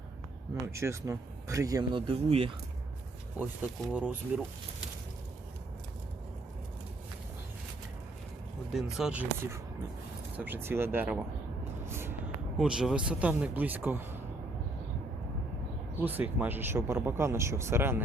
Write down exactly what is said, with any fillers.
Ну, чесно, приємно дивує. Ось такого розміру. Один саджанців. Це вже ціле дерево. Отже, висота в них близько усіх майже, що барбакана, що в сирени.